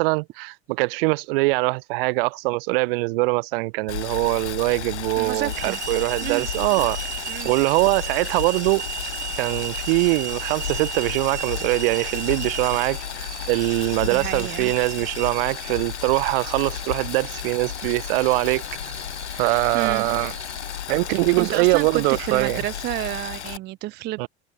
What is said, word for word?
مثلًا ما كانش في مسؤولية على الواحد في حاجة، أقصى مسؤولية بالنسبة له مثلًا كان اللي هو الواجب ومش المذاكرة. عارف ويروح إمم. الدرس آه، إمم. واللي هو ساعتها برضه كان في خمسة، ستة بيشيلوا معاك المسؤولية دي، يعني في البيت بيشيلوها معاك، دي المدرسة حقيقة. في ناس بيشيلوها معاك، في ال تروح هتخلّص تروح الدرس في ناس بيسألوا عليك، ف إمم. فيمكن دي أنت جزئية أصلًا كنت برضه في شوية. المدرسة يعني طفل إمم.